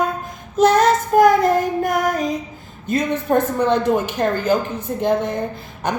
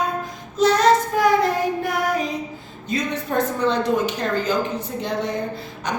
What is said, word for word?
Last Friday night. You and this person were like doing karaoke together. I'm